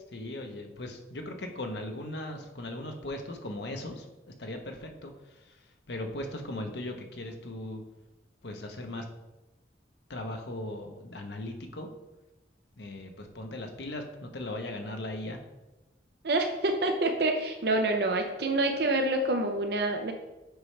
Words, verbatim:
Sí, oye, pues yo creo que con algunas, con algunos puestos como esos estaría perfecto, pero puestos como el tuyo que quieres tú, pues hacer más trabajo analítico, eh, pues ponte las pilas, no te lo vaya a ganar la I A. No, no, no, hay que, no hay que verlo como una,